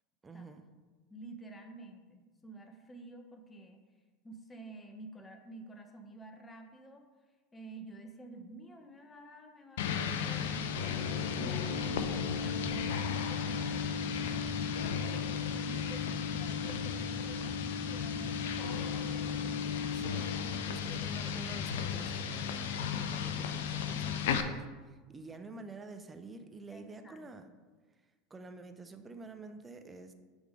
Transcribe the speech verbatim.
O sea, Ujú. literalmente, sudar frío porque, no sé, mi, cola- mi corazón iba rápido. Eh, yo decía, Dios mío, me va a dar, me va a dar. Yo sentía que literalmente eh, yo sentía que tenía que sacudirme todo. Sí, es que uno, uno está claustrofóbico y cuando te piensan te saturas y ya no hay manera de salir. Y la idea con Exacto. la, con la meditación primeramente es